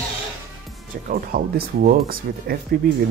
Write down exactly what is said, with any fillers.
Check out how this works with F P B